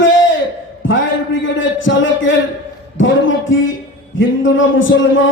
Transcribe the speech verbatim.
Fire ব্রিগেডের চালকের ধর্ম কি, হিন্দু না মুসলমান?